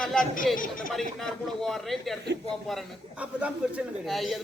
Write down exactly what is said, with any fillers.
எல்லாரும் இந்த மாதிரி இன்னார் கூட ஓடுறேன் இந்த இடத்துக்கு போக போறேன்னு அப்பதான் பிரச்சனை கிடையாது.